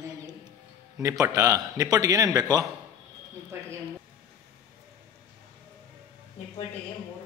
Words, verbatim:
ನಿಪ್ಪಟ್ಟ ನಿಪ್ಪಟ್ಟಿಗೆ ಏನೇನು ಬೇಕು? ನಿಪ್ಪಟ್ಟಿಗೆ ನಿಪ್ಪಟ್ಟಿಗೆ ಮೂರು